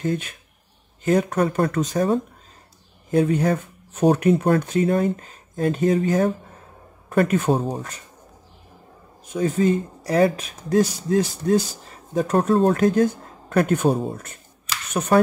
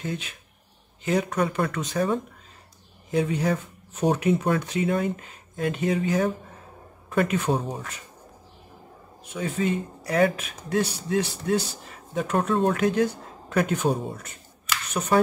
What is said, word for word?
voltage. Here twelve point two seven, here we have fourteen point three nine, and here we have twenty-four volts. So if we add this, this, this, the total voltage is twenty-four volts. So finally